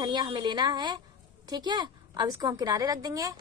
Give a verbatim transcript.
धनिया हमें लेना है, ठीक है। अब इसको हम किनारे रख देंगे।